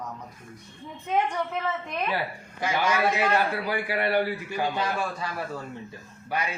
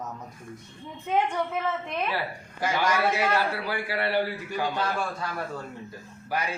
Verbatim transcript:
झोपेला होते. काय रात्रभर करायला लावली होती. थांबा थांबा दोन मिनिटं. बारे